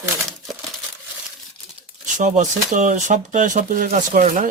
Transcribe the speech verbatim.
সব আছে, তো সবটাই সব কাজ করে না।